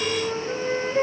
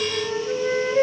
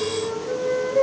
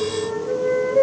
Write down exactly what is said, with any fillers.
(no speech)